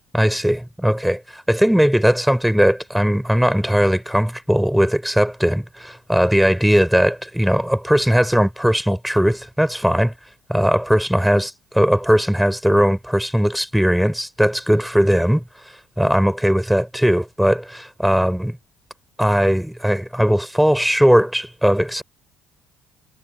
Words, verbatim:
I see. Okay. I think maybe that's something that I'm I'm not entirely comfortable with accepting. Uh, the idea that, you know, a person has their own personal truth. That's fine. Uh, a personal has a, a person has their own personal experience. That's good for them. Uh, I'm okay with that too. But um, I, I I will fall short of accepting